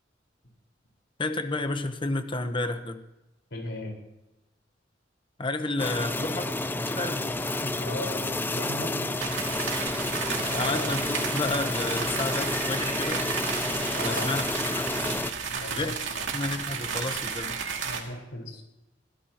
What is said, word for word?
فاتك بقى يا باشا الفيلم بتاع امبارح ده. فيلم ايه؟ عارف الجحر اكيد عارف. قعدنا نخش بقى الساعه تلاتة الفجر كده، ما سمعتش. ضحك ما نضحك وخلاص كده. لا، لسه.